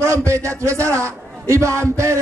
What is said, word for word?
tromper d'être ça là, il va en perdre.